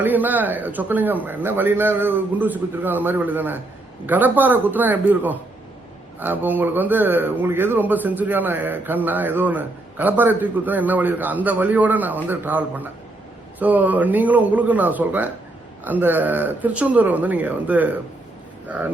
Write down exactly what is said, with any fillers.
வலின்னா சொக்கலிங்கம் என்ன வலின்னா குண்டு ஊசி குத்திருக்கோம் அந்த மாதிரி வலி தானே. கடப்பாறை குத்துனா எப்படி இருக்கும்? அப்போ உங்களுக்கு வந்து உங்களுக்கு எது ரொம்ப சென்சிட்டிவான கண்ணா ஏதோ ஒன்று கடப்பாறை தூக்கி குத்துனா என்ன வலி இருக்கும், அந்த வலியோடு நான் வந்து ட்ராவல் பண்ணேன். ஸோ நீங்களும் உங்களுக்கும் நான் சொல்கிறேன், அந்த திருச்செந்தூரை வந்து நீங்கள் வந்து